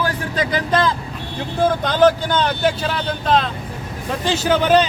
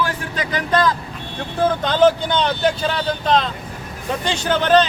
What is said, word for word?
ವಹಿಸಿರ್ತಕ್ಕಂಥ ತಿಪಟೂರು ತಾಲೂಕಿನ ಅಧ್ಯಕ್ಷರಾದಂಥ ಸತೀಶ್ ರವರೇ